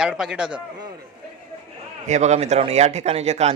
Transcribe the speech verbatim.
ಎರಡು पाकिट ಅದು हे बघा मित्रांनो या ठिकाणी जे कांदे